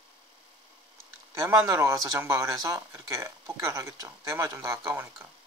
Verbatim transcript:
대만으로 가서 정박을 해서 이렇게 폭격을 하겠죠. 대만이 좀 더 가까우니까.